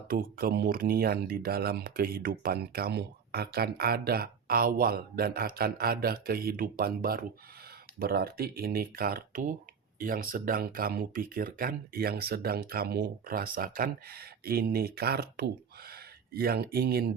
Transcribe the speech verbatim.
satu kemurnian di dalam kehidupan kamu. Akan ada awal dan akan ada kehidupan baru. Berarti ini kartu yang sedang kamu pikirkan, yang sedang kamu rasakan. Ini kartu yang ingin